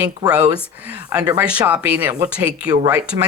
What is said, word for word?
link, Rose, under my shopping. It will take you right to my